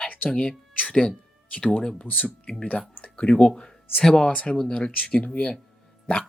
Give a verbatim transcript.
팔 장의 주된 기드온의 모습입니다. 그리고 세바와 살문나를 죽인 후에